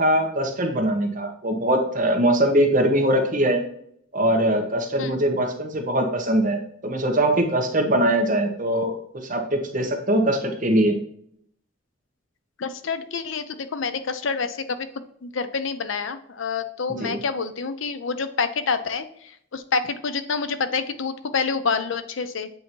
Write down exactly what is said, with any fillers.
था कस्टर्ड बनाने का। वो बहुत अ, मौसम भी गर्मी हो रखी है और कस्टर्ड हुँ। मुझे बचपन से बहुत पसंद है। तो मैं सोचा हूँ कि कस्टर्ड बनाया जाए, तो कुछ आप टिप्स दे सकते हो कस्टर्ड के लिए? कस्टर्ड के लिए तो देखो, मैंने कस्टर्ड वैसे कभी खुद घर पे नहीं बनाया। अ, तो जी। मैं क्या बोलती हूँ कि वो जो पैकेट आता है, उस पैकेट को जितना मुझे पता है कि दूध को पहले उबाल लो अच्छे से।